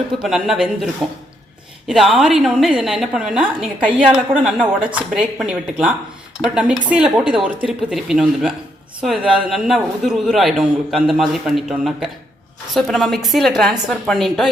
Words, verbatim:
இப்போ நல்லா வெந்திருக்கும். இது ஆறினோடனே இதை நான் என்ன பண்ணுவேன்னா, நீங்கள் கையால் கூட நல்லா உடச்சி பிரேக் பண்ணி விட்டுக்கலாம். பட் நான் மிக்சியில் போட்டு இதை ஒரு திருப்பு திருப்பின்னு வந்துடுவேன். ஸோ இது அது நல்லா உதிர் உதிராகிடும் உங்களுக்கு அந்த மாதிரி பண்ணிட்டோம்னாக்க. ஸோ இப்போ நம்ம மிக்சியில் ட்ரான்ஸ்ஃபர் பண்ணிட்டோம்.